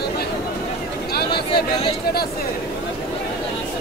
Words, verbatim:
কাজ আছে, ম্যাজিস্ট্রেট আছে।